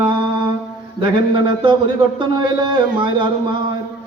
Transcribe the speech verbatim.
দেখেন না, তো পরিবর্তন হইলে মায়ের আর মায়ের